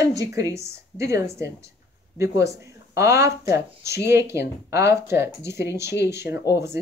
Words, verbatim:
decrease. Did you understand? Because after checking, after differentiation of the